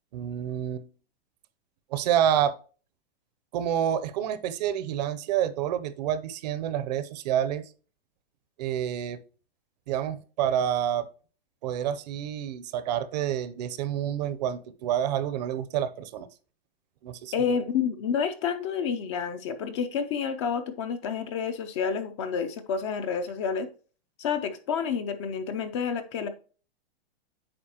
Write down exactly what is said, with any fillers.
Mm, o sea, como, es como una especie de vigilancia de todo lo que tú vas diciendo en las redes sociales, eh, digamos, para poder así sacarte de, de ese mundo en cuanto tú hagas algo que no le guste a las personas. No sé si... Eh, no es tanto de vigilancia, porque es que al fin y al cabo tú cuando estás en redes sociales o cuando dices cosas en redes sociales, o sea, te expones independientemente de la que la